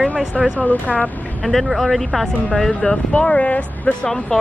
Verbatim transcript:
My Stars Hollow Cap, and then we're already passing by the forest, the Swamp Forest.